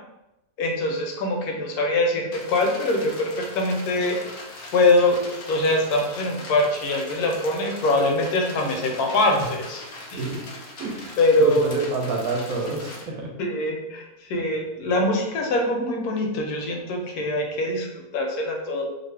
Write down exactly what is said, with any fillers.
entonces como que no sabía decirte cuál, pero yo perfectamente puedo, o sea, estamos en un parche y alguien la pone y probablemente hasta me sepa partes. Pero... sí, sí, la música es algo muy bonito, yo siento que hay que disfrutársela todo.